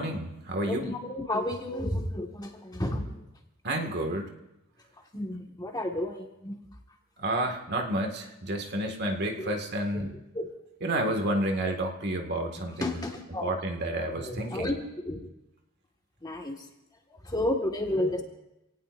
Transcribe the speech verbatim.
Morning. How are you? How are you? I'm good. Hmm, What are you doing? Uh, not much. Just finished my breakfast and you know, I was wondering I'll talk to you about something important that I was thinking. Nice. So today we will discuss.